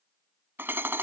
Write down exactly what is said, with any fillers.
(no speech)